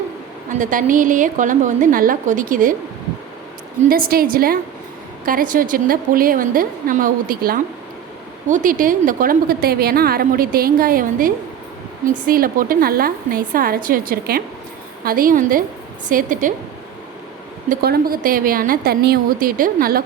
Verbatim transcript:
அந்த தண்ணியிலேயே குழம்பு வந்து நல்லா கொதிக்குது. இந்த ஸ்டேஜில் கரைச்சி வச்சுருந்த புளியை வந்து நம்ம ஊற்றிக்கலாம். ஊற்றிட்டு இந்த குழம்புக்கு தேவையான அரை மூடி தேங்காயை வந்து மிக்சியில் போட்டு நல்லா நைஸாக அரைச்சி வச்சுருக்கேன். அதையும் வந்து சேர்த்துட்டு இந்த குழம்புக்கு தேவையான தண்ணியை ஊற்றிட்டு நல்லா